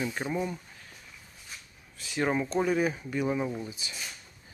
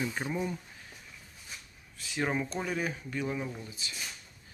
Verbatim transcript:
кермом в сірому кольорі, біле на вулиці.